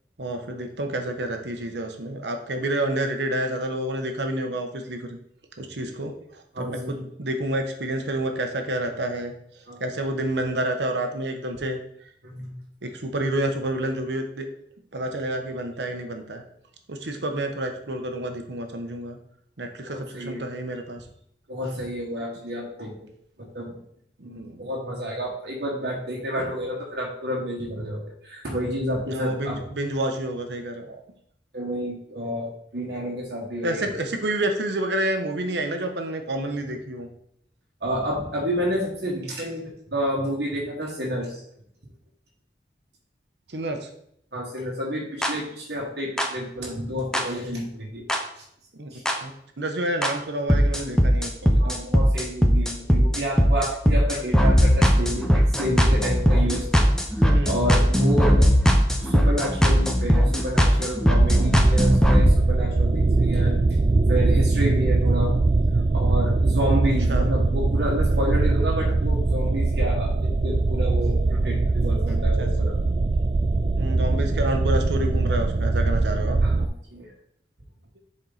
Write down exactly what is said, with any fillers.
और फिर देखता हूँ कैसा क्या रहती है चीज़ें उसमें। आप कह भी रहे हो अंडररेटेड है, ज़्यादा लोगों ने देखा भी नहीं होगा ऑब्वियसली फिर उस चीज़ को। तो हाँ मैं खुद देखूंगा, एक्सपीरियंस करूंगा कैसा क्या रहता है, कैसे वो दिन में अंदर रहता है और रात में एकदम से एक सुपर हीरो या सुपर विलन जो भी हो, दे- पता चलेगा कि बनता है नहीं बनता है। उस चीज़ को अब मैं थोड़ा एक्सप्लोर करूंगा, देखूंगा, समझूंगा। नेटफ्लिक्स का बहुत सब्सक्रिप्शन सही तो है। है ही मेरे पास। बहुत सही है वो एक्चुअली, आप देखो मतलब बहुत मजा आएगा। आप एक बार बैठ देखने बैठोगे ना तो फिर आप पूरा बिंज कर जाओगे। वही चीज आपके हाँ, वो साथ बिंज आप बिंज वॉच ही होगा, सही कह रहा हूँ। फिर वही ग्रीन एरो के साथ भी तो वही ऐसे है। ऐसी कोई वेब सीरीज वगैरह मूवी नहीं आई ना जो अपन ने कॉमनली देखी हो? अ, अब अभी मैंने सबसे रिसेंट मूवी देखा था सिनर्स। सिनर्स? हाँ सिनर्स अभी पिछले पिछले हफ्ते पिछले मतलब दो हफ्ते पहले रिलीज हुई थी। सिनर्स भी मैंने नाम सुना हुआ है लेकिन मैंने देखा नहीं है हाँ उसको। बहुत सही मूवी है वो भी। आपको आपकी आपका डेटा करता है सेम टाइम का यूज। और वो सुपरनैचुरल पे है, सुपरनैचुरल कॉमेडी भी है उसमें, सुपरनैचुरल थिंग्स भी है, फिर हिस्ट्री भी है थोड़ा। और ज़ॉम्बीज मतलब वो पूरा मैं स्पॉइलर दे दूंगा बट वो ज़ॉम्बीज क्या पूरा वो रोटेट रिवॉल्व करता है पूरा। जॉम्बीज के अराउंड पूरा स्टोरी घूम रहा है उसका, ऐसा कहना चाह रहे हो आप? हाँ, ये है।